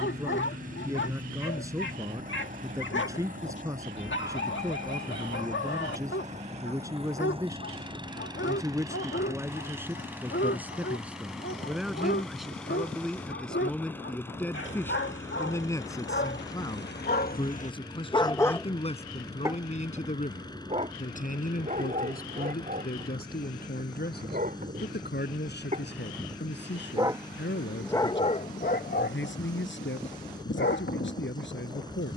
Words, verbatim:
He had not gone so far but that retreat was possible should the court offer him the advantages for which he was ambitious, and to which the coadjutorship was but a stepping stone. Without him, I should probably at this moment be a dead fish in the nets at Saint Cloud, for it was a question of nothing less than throwing me into the river. D'Artagnan and Porthos pointed to their dusty and torn dresses, but the cardinal shook his head. From the seashore, parallel to each other, and hastening his steps as if to reach the other side of the port.